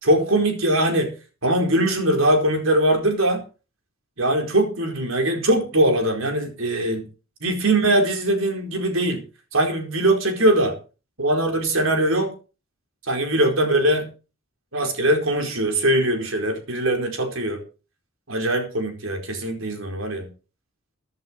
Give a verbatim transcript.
Çok komik ya hani. Tamam gülmüşümdür, daha komikler vardır da. Yani çok güldüm ya. Çok doğal adam. Yani e, bir film veya dizi dediğin gibi değil. Sanki bir vlog çekiyor da o an orada bir senaryo yok. Sanki vlogda böyle rastgele konuşuyor, söylüyor bir şeyler. Birilerine çatıyor. Acayip komikti ya. Kesinlikle izle onu var ya.